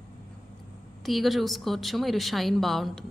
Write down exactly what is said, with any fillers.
తీగ చూసుకోవచ్చు మీరు, షైన్ బాగుంటుంది.